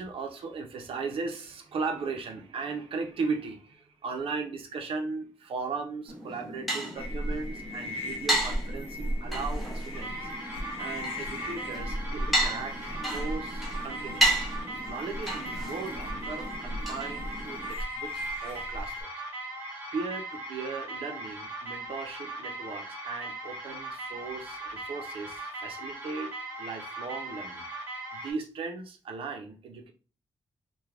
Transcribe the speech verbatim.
Also emphasizes collaboration and connectivity. Online discussion, forums, collaborative documents, and video conferencing allow students and educators to interact across continents. Knowledge is no longer confined to textbooks or classrooms. Peer-to-peer learning, mentorship networks, and open source resources facilitate lifelong learning. These trends align education